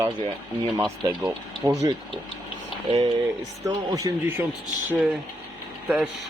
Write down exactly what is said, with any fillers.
W razie nie ma z tego pożytku. sto osiemdziesiąt trzy też